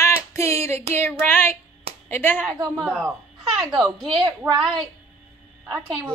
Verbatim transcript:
Peter, get right. Ain't that how I go, Mom? No. How I go? Get right. I can't remember.